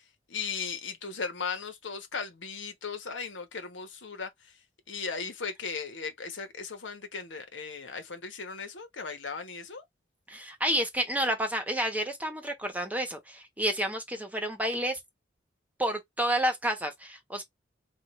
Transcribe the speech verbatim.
Y, y tus hermanos todos calvitos, ay no, qué hermosura. Y ahí fue que, eh, esa- eso fue donde, que, eh, ahí fue donde hicieron eso, que bailaban y eso. Ay, es que no la pasa. O sea, ayer estábamos recordando eso y decíamos que eso fueron bailes por todas las casas.